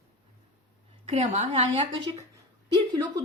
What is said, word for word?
Krema, yani yaklaşık bir kilo pudra